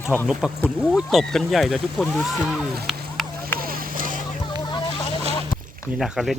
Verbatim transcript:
ทองนพคุณอู้ตบกันใหญ่เลยทุกคนดูสินี่นะเขาเล่น